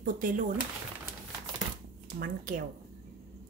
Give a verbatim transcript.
bột tế lốn mắn kẹo